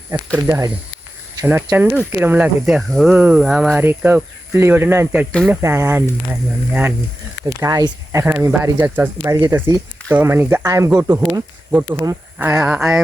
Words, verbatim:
এক করে দেখা যায় নাচান্দু কিরম লাগে দেখো আমার কেউ প্লেট না চারটিন ফ্যান ম্যান তো গাইস এখন আমি বাড়ি যাচ্ছি বাড়ি যেতেছি তো মানে I am go to home go to home I